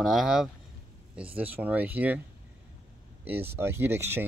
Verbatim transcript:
one I have is this one right here, is a heat exchange.